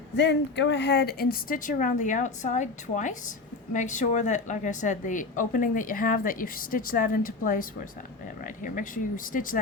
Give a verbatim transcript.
Then go ahead and stitch around the outside twice. Make sure that, like I said, the opening that you have, that you stitch that into place. Where's that? Yeah, right here. Make sure you stitch that